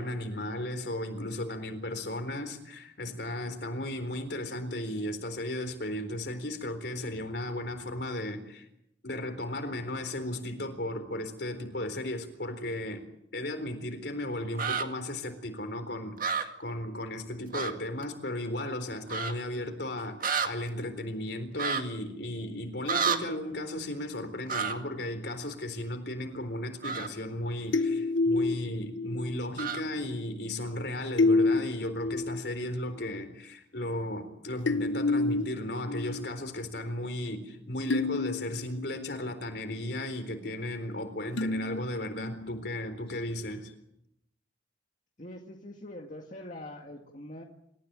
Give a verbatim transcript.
animales o incluso también personas. Está, está muy, muy interesante y esta serie de Expedientes X creo que sería una buena forma de, de retomarme, ¿no? Ese gustito por, por este tipo de series, porque he de admitir que me volví un poco más escéptico, ¿no? Con, con, con este tipo de temas, pero igual, o sea, estoy muy abierto a, al entretenimiento y, y, y ponle que algún caso sí me sorprende, ¿no? Porque hay casos que sí no tienen como una explicación muy, muy, muy lógica y, y son reales, ¿verdad? Y yo creo que esta serie es lo que, lo, lo que intenta transmitir, ¿no? Aquellos casos que están muy, muy lejos de ser simple charlatanería y que tienen o pueden tener algo de verdad. ¿Tú qué, tú qué dices? Sí, sí, sí, sí. Entonces, la, el cómo